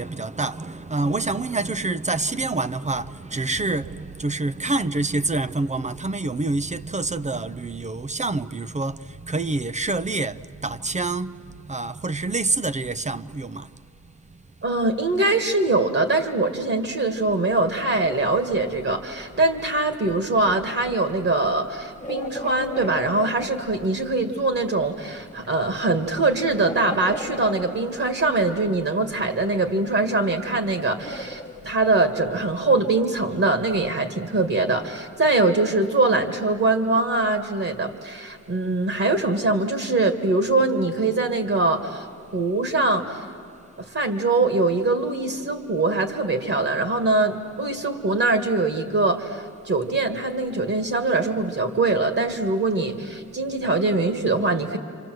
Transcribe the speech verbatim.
也比较大。嗯、呃，我想问一下，就是在西边玩的话，只是就是看这些自然风光吗？他们有没有一些特色的旅游项目？比如说可以射猎、打枪啊、呃，或者是类似的这些项目有吗？嗯，应该是有的，但是我之前去的时候没有太了解这个。但它比如说啊，它有那个冰川，对吧？然后它是可以，你是可以坐那种，呃，很特制的大巴去到那个冰川上面的，就是你能够踩在那个冰川上面看那个它的整个很厚的冰层的，那个也还挺特别的。再有就是坐缆车观光啊之类的。嗯，还有什么项目？就是比如说你可以在那个湖上。泛舟有一个路易斯湖，它特别漂亮。然后呢，路易斯湖那儿就有一个酒店，它那个酒店相对来说会比较贵了，但是如果你经济条件允许的话，你可以。